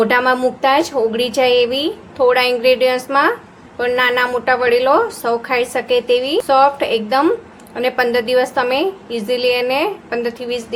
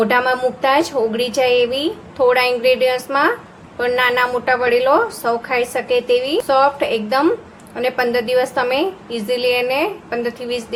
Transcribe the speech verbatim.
મોઢામાં મૂકતા જ ઓગળી જાય એવી, થોડા ઇન્ગ્રેડિયન્ટ્સમાં પણ નાના મોટા વડેલો સૌ ખાઈ શકે તેવી સોફ્ટ એકદમ, અને પંદર દિવસ તમે ઇઝીલી એને પંદર થી વીસ